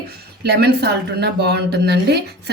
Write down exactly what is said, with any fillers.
Lemon salt ఉన్నా బాగుంటుందండి.